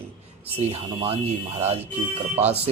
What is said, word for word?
श्री हनुमान जी महाराज की कृपा से